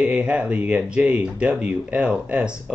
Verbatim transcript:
A Hatley, you got J W L S